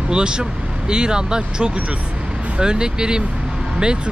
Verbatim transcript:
Ulaşım İran'da çok ucuz. Örnek vereyim, metro